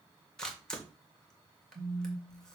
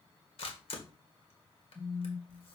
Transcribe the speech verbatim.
(no speech)